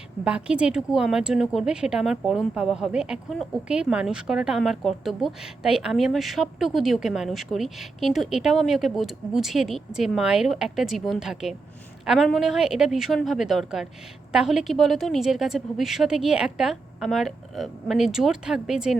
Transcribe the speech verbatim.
বাকি যেটুকু আমার জন্য করবে সেটা আমার পরম পাওয়া হবে। এখন ওকে মানুষ করাটা আমার কর্তব্য, তাই আমি আমার সবটুকু দিয়ে ওকে মানুষ করি। কিন্তু এটাও আমি ওকে বুঝিয়ে দিই যে মায়েরও একটা জীবন থাকে। আমার মনে হয় এটা ভীষণভাবে দরকার। তাহলে কি বলো তো, নিজের কাছে ভবিষ্যতে গিয়ে একটা আমার মানে জোর থাকবে যে